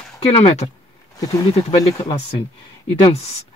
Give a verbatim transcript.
كيلومتر كتولي تتبان لك لا الصين. اذا